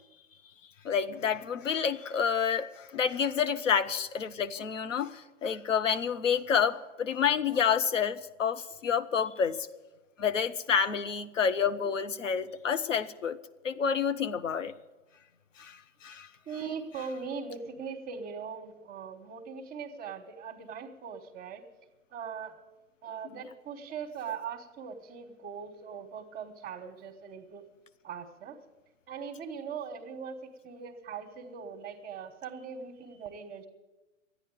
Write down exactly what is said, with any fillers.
Like that would be like uh, that gives a reflex reflection, you know, like uh, when you wake up, remind yourself of your purpose, whether it's family, career goals, health, or self growth. Like, what do you think about it? See, for me, basically saying, you know, uh, motivation is uh, di- a divine force, right? Uh, uh, that Yeah. pushes uh, us to achieve goals, overcome challenges, and improve ourselves. And even, you know, everyone's experience highs and low. Like uh, someday we feel very energetic